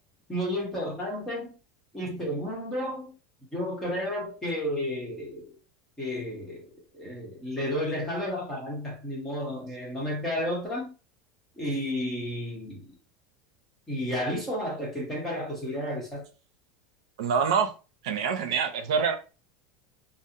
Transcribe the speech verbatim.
muy importante. Y segundo, yo creo que, que eh, le doy, le jalo la palanca, ni modo, eh, no me queda de otra. Y, y aviso a quien tenga la posibilidad de avisar. No, no, genial, genial. Eso es real.